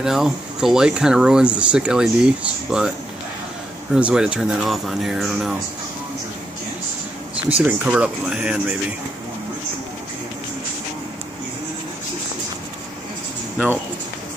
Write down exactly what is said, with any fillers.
You know, the light kind of ruins the sick L E D, but there's a way to turn that off on here. I don't know. Let me see if I can cover it up with my hand, maybe. No.